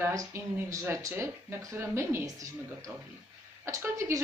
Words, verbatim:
innych rzeczy, na które my nie jesteśmy gotowi. Aczkolwiek jeżeli